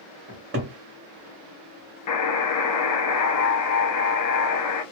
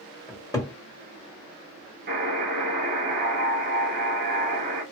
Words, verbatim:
(no speech)